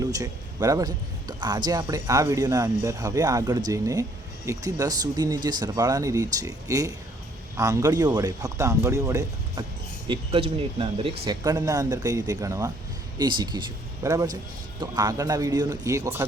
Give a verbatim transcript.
છે, બરાબર છે। તો આજે આપણે આ વિડીયોના અંદર હવે આગળ જઈને એકથી દસ સુધીની જે સરવાળાની રીત છે એ આંગળીઓ વડે, ફક્ત આંગળીઓ વડે એક જ મિનિટના અંદર, એક સેકન્ડના અંદર કઈ રીતે ગણવા એ શીખીશું, બરાબર છે। તો આગળના વિડીયોનું એક વખત